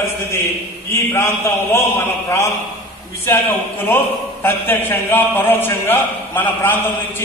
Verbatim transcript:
పరిస్థితి ఈ ప్రాంతంలో మన ప్రాంత విశాఖ ఉక్కును ప్రత్యక్షంగా పరోక్షంగా మన ప్రాంతం నుంచి